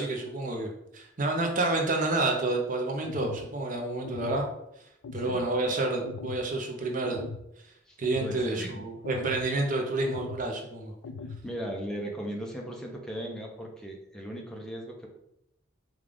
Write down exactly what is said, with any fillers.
Así que supongo que no, no está reventando nada todo por el momento, supongo que en algún momento lo hará. Pero bueno, voy a ser, voy a ser su primer cliente Pues de sí. su emprendimiento de turismo rural, supongo. Mira, le recomiendo cien por ciento que venga porque el único riesgo que